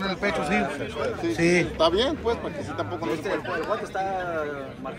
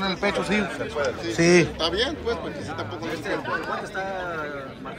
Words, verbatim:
En el pecho, sí. Sí. Está bien, pues, porque si tampoco... Este, el guante está marcado.